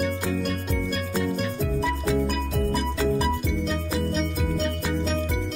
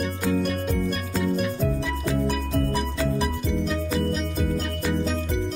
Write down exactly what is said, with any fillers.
(no speech)